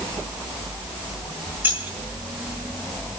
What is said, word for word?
(no speech)